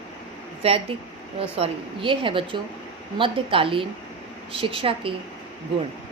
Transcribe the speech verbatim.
वैदिक सॉरी ये है बच्चों मध्यकालीन शिक्षा के गुण।